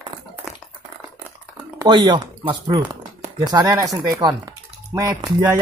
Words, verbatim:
Oh iya, Mas Bro. Biasanya nek sing tekon media